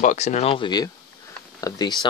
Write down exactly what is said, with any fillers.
Boxing an overview of the